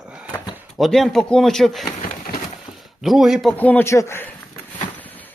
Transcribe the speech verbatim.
Один пакуночок, другий пакуночок.